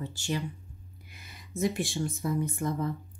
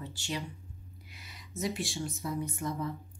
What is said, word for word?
чем. Запишем с вами слова.